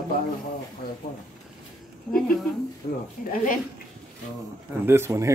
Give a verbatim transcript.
And this one here.